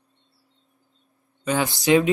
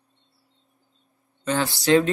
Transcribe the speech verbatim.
We have saved it.